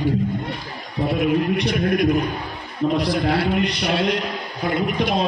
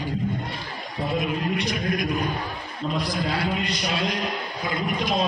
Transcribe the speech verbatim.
ಅದರ ವಿಚಾರ ಹೇಳಿದರು ನಮ್ಮ ಸಂಘ ಆಂಟೋನಿ ಶಾಲೆ ಬಹಳ ಉತ್ತಮವಾದ